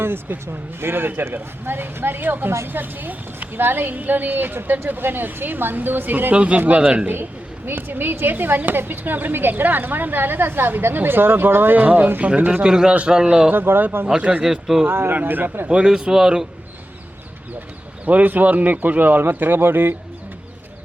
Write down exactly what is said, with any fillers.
మీరే తెచ్చారు కదా. మరి మరి ఒక మనిషి వచ్చి ఇవాళ ఇంట్లోని చుట్టం చూపుగానే వచ్చి మందు సిగరెట్ మీ మీ చేతి ఇవన్నీ తెప్పించుకున్నప్పుడు మీకు ఎక్కడ అనుమానం రాలేదు అసలు? ఆ విధంగా రెండు తెలుగు రాష్ట్రాల్లో అరెస్టులు చేస్తూ పోలీసు వారు పోలీసు వారిని వాళ్ళ మీద తిరగబడి